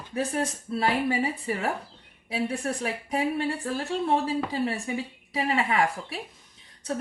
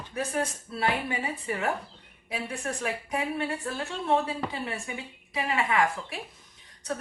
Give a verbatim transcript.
this is nine minutes syrup, and this is like ten minutes, a little more than ten minutes, maybe ten and a half, okay?